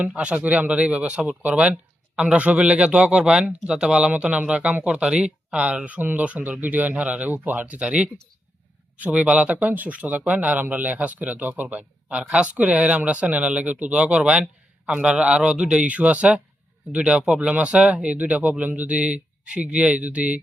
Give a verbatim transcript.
আশা করি আমরা এইভাবে সাপোর্ট করবেন, আমরা সবের লেগে দোয়া করবেন যাতে ভালো মতন আমরা কাম করতারি আর সুন্দর সুন্দর ভিডিও হারারে উপহার দিতারি। সবাই ভালো থাকবেন, সুস্থ থাকবেন আর আমরা খাস করে দোয়া করবেন। আর খাস করে আমরা চ্যানেলের লেগে একটু দোয়া করবেন। আমরা আরো দুইটা ইস্যু আছে, দুইটা প্রবলেম আছে, এই দুইটা প্রবলেম যদি শীঘ্রই যদি